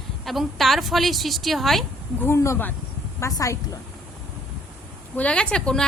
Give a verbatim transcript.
এবং তার ফলে সৃষ্টি হয় ঘূর্ণবাত বা সাইক্লোন। বোঝা গেছে? কোনো